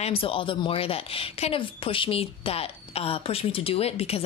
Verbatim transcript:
So all the more that kind of pushed me that uh, pushed me to do it, because